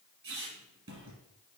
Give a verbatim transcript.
(no speech)